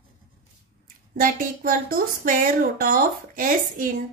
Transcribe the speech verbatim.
that equal to square root of s into